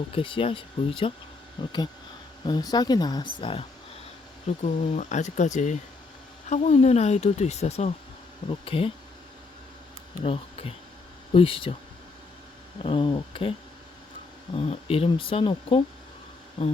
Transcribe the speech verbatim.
이렇게 씨앗이 보이죠? 이렇게 싹이 나왔어요. 그리고 아직까지 하고 있는 아이들도 있어서 이렇게 이렇게 보이시죠? 이렇게 어, 이름 써놓고